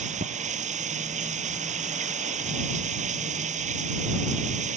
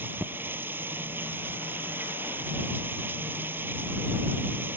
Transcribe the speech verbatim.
(no speech)